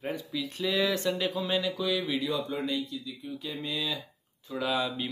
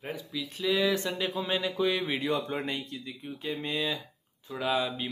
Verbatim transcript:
friends पिछले Sunday को मैंने कोई वीडियो अपलोड नहीं की थी क्योंकि मैं थोड़ा बीमार